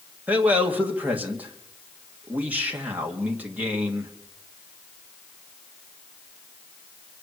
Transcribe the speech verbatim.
Farewell for the present. We shall meet again.